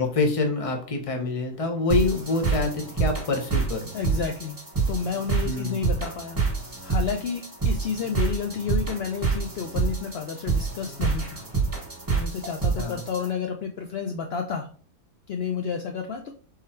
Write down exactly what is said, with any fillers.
Profession आपकी family था, वही वो चाहते थे कि आप परस्यू करो। एग्जैक्टली, तो मैं उन्हें ये चीज़ नहीं बता पाया। हालांकि इस चीज़ में मेरी गलती ये हुई कि मैंने इस चीज़ के ओपनली अपने फादर से डिस्कस नहीं किया। उनसे चाहता तो करता, और उन्हें अगर अपनी प्रेफरेंस बताता कि नहीं मुझे ऐसा करना है, तो